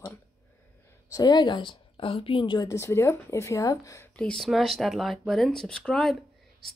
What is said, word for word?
one. So yeah guys, I hope you enjoyed this video. If you have, please smash that like button, subscribe,